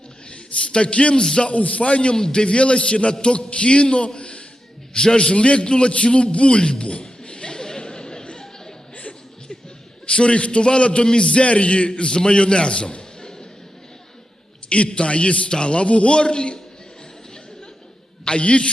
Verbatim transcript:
з таким зауфанням дивилася на то кіно, що аж ликнула цілу бульбу. Що рихтувала до мізерії з майонезом. І та їй стала в горлі. А їй